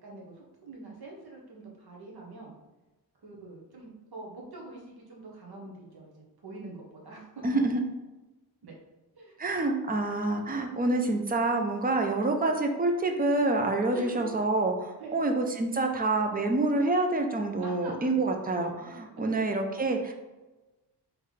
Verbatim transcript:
약간의 뭐 소품이나 센스를 좀 더 발휘하면 그 좀 더 목적 의식이 좀 더 강한 분도 있죠. 이제 보이는 것보다. 네. 아 오늘 진짜 뭔가 여러 가지 꿀팁을 알려주셔서 어 네. 이거 진짜 다 메모를 해야 될 정도인 것 같아요. 오늘 이렇게